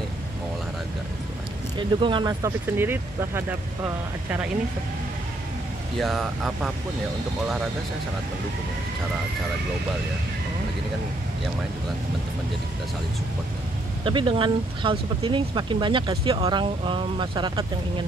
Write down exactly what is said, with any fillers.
mau olahraga itu aja. Ya, dukungan Mas Taufik sendiri terhadap uh, acara ini? Ya apapun ya, untuk olahraga saya sangat mendukung ya, secara secara global ya. Oh. Begini kan yang main juga teman-teman, jadi kita saling support ya. Tapi dengan hal seperti ini semakin banyak gak sih orang uh, masyarakat yang ingin